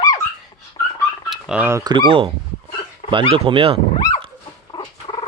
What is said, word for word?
아, 그리고 만져보면